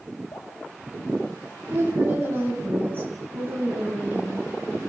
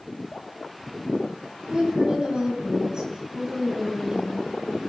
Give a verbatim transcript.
With redevelopment, totally agree, you know.